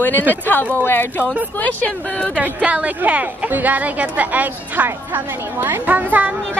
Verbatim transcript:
When in the Tupperware, don't squish them, boo. They're delicate. We gotta get the egg tarts. How many? One? 감사합니다.